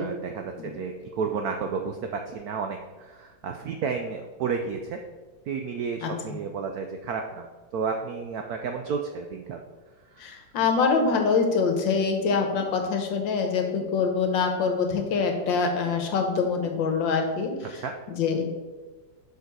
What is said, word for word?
দেখা যাচ্ছে যে কি করব না করব বুঝতে পারছি না, অনেক ফ্রি টাইম পড়ে গিয়েছে। এই মিলিয়ে সব আচ্ছা। মিলিয়ে বলা যায় যে খারাপ না। তো আপনি আপনার কেমন চলছে দিনকাল? আমারও ভালোই চলছে। এই যে আপনার কথা শুনে যে কি করব না করব থেকে একটা আ শব্দ মনে পড়ল আরকি। আচ্ছা। যে